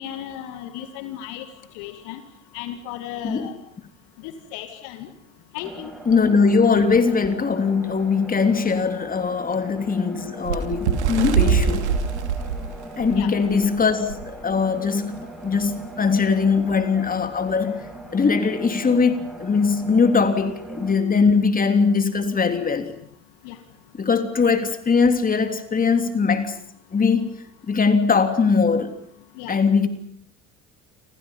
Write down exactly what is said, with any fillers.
Here, uh, listen my situation and for uh, this session. Thank you. No, no, you always welcome. Uh, we can share uh, all the things uh, with no issue, and we Yeah. can discuss uh, just just considering when uh, our related issue with means new topic. Then we can discuss very well Yeah. because true experience, real experience makes we we can talk more Yeah. and we